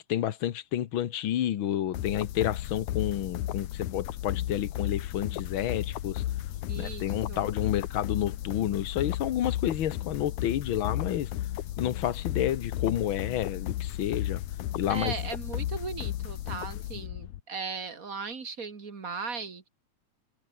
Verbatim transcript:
que tem bastante templo antigo, tem a interação com, com que você pode, pode ter ali com elefantes éticos, né? Tem um tal de um mercado noturno. Isso aí são algumas coisinhas que eu anotei de lá, mas não faço ideia de como é, do que seja. E lá é, mais... é muito bonito, tá? Assim, é, lá em Chiang Mai,